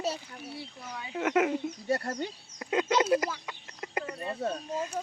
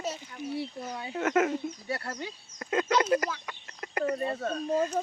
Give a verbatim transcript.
দেখাবি কি দেখাবি